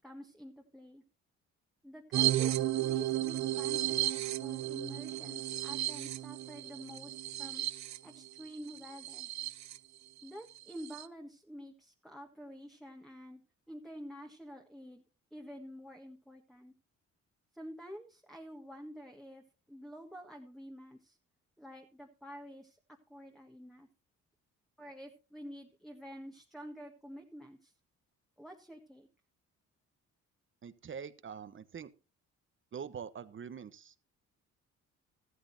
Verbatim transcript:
comes into play. The countries least responsible for immersion often suffer the most from extreme weather. That imbalance makes cooperation and international aid even more important. Sometimes I wonder if global agreements like the Paris Accord are enough, or if we need even stronger commitments. What's your take? I take, um, I think global agreements